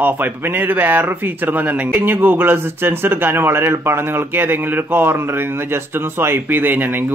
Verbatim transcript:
ഓഫായി. പിന്നെ ഒരു വേറൊരു ഫീച്ചർ എന്ന് പറഞ്ഞിട്ടുണ്ടെങ്കിൽ ഇനി ഗൂഗിൾ അസിസ്റ്റൻസ് എടുക്കാനും വളരെ എളുപ്പമാണ്. നിങ്ങൾക്ക് ഏതെങ്കിലും ഒരു കോർണറിൽ നിന്ന് ജസ്റ്റ് ഒന്ന് സ്വൈപ്പ് ചെയ്ത് കഴിഞ്ഞിട്ടുണ്ടെങ്കിൽ